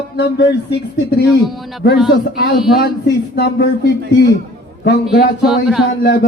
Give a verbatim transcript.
number sixty-three versus Al Francis number fifty. Congratulations, level